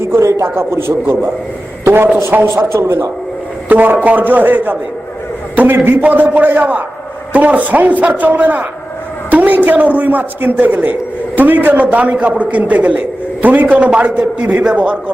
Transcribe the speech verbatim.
কি করে এই টাকা পরিশোধ করবা? তোমার তো সংসার চলবে না, তোমার কর্জ হয়ে যাবে, তুমি বিপদে পড়ে যাবা, তোমার সংসার চলবে না। তুমি কেন রুই মাছ কিনতে গেলে, তুমি কেন দামি কাপড় কিনতে গেলে, তুমি কেন বাড়িতে টিভি ব্যবহার করো?